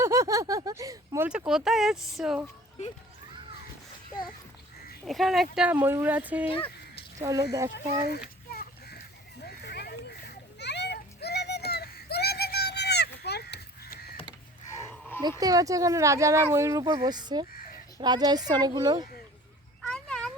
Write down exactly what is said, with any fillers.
বলছে কোথায় এসছো? এখানে একটা ময়ূর আছে, চলো দেখাই। দেখতে পাচ্ছ এখানে রাজারা ময়ূরের উপর বসছে, রাজা এসছে অনেকগুলো।